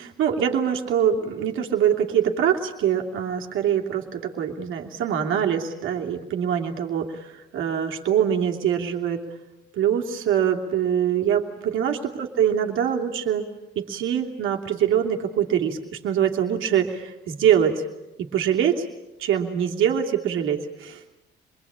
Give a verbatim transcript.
Ну, я думаю, что не то чтобы это какие-то практики, а скорее просто такой, не знаю, самоанализ, да, и понимание того, э, что меня сдерживает. Плюс, э, п я поняла, что просто иногда лучше идти на определенный какой-то риск. Что называется, лучше сделать и пожалеть, чем не сделать и пожалеть.